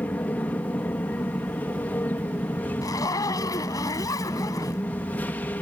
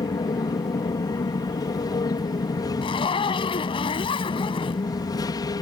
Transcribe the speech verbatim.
(no speech)